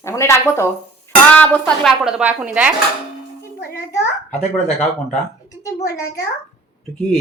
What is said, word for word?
এখনই রাখবো তো সব বস্তা বার করে দেবো এখনই দেখ হাতে করে দেখাও কোনটা কি